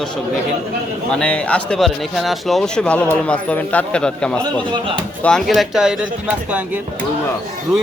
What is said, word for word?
দর্শক দেখেন, মানে আসতে পারেন, এখানে আসলে অবশ্যই ভালো ভালো মাছ পাবেন, টাটকা টাটকা মাছ পাবেন। তো আঙ্কেল একটা এটার কি মাছ কয় আঙ্কেল? রুই মাছ। রুই